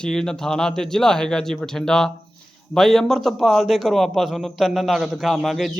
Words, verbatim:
ਤਹਿਸੀਲ ਨਥਾਣਾ ਤੇ ਜ਼ਿਲ੍ਹਾ ਹੈਗਾ ਜੀ ਬਠਿੰਡਾ। ਬਾਈ ਅੰਮ੍ਰਿਤਪਾਲ ਦੇ ਘਰੋਂ ਆਪਾਂ ਤੁਹਾਨੂੰ ਤਿੰਨ ਨਗ ਦਿਖਾਵਾਂਗੇ ਜੀ।